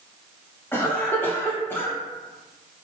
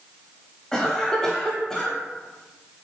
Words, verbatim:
(no speech)